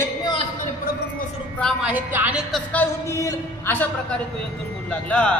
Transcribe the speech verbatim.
एकमेव असणारे परब्रह्म स्वरूप राम आहेत ते अनेक कस काय होतील, अशा प्रकारे तो एकदम बोलू लागला.